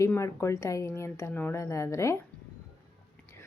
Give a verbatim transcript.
fry ಮಾಡ್ಕೊಳ್ತಾ ಇದ್ದೀನಿ ಅಂತ ನೋಡೋದಾದರೆ